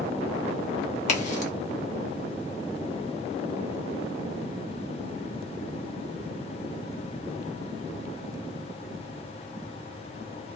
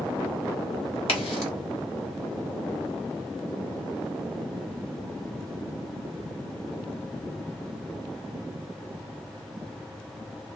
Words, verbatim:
(no speech)